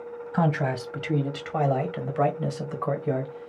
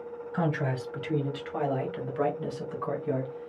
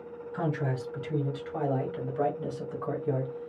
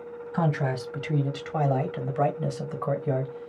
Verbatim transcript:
contrast between its twilight and the brightness of the courtyard